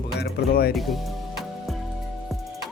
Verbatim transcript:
ഉപകാരപ്രദമായിരിക്കും.